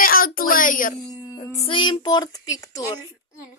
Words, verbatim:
Outlayer. Це імпорт піктур.